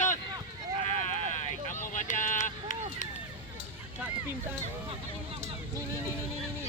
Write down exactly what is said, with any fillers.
Hai, kamu baca. Kak, tepi minta. Ni ni ni ni ni ni.